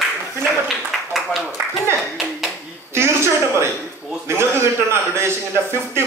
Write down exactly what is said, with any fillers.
പിന്നെ പിന്നെ തീർച്ചയായിട്ടും പറയും നിങ്ങൾക്ക് കിട്ടുന്ന അഡ്വർടൈസിംഗിന്റെ ഫിഫ്റ്റി